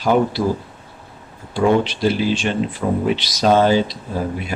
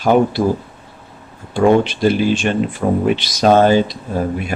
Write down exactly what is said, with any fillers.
how to approach the lesion, from which side uh, we have